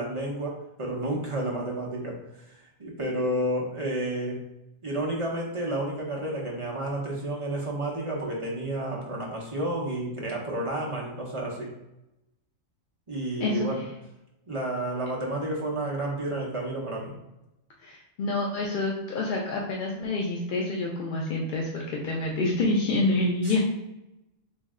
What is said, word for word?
lengua, pero nunca en la matemática. Pero eh, irónicamente la única carrera que me llamaba la atención en la informática porque tenía programación y crear programas y cosas así. Y Eso. bueno, la, la matemática fue una gran piedra en el camino para mí. No, eso, o sea, apenas me dijiste eso, yo como así entonces, ¿por qué te metiste en ingeniería?